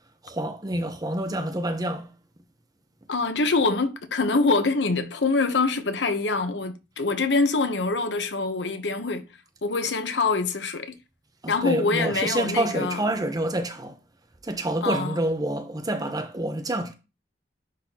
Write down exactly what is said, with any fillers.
黄那个黄豆酱和豆瓣酱。哦，就是我们可能我跟你的烹饪方式不太一样，我我这边做牛肉的时候，我一边会我会先焯一次水，啊，然后对，我是我也没有先焯水，焯那个，完水之后再炒，在炒的过程嗯，中，我我再把它裹着酱